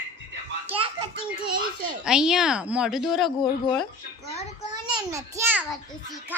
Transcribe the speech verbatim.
ક્યાં કટિંગ થઈ છે? અહીંયા મોઢું દોરો ગોળ ગોળ. ગોળ કોને નથી આવડતું શીખા.